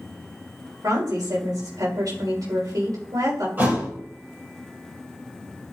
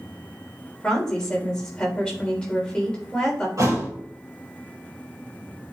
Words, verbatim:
Phronsie, said Missus Pepper, springing to her feet. Why, I thought